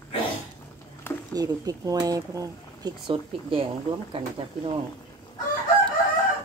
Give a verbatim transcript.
นี่เป็นพริกหน่วยพริกสดพริกแดงรวมกันจ้ะพี่น้อง